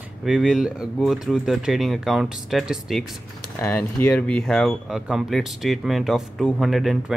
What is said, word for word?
we will go through the trading account statistics, and here we have a complete statement of two hundred twenty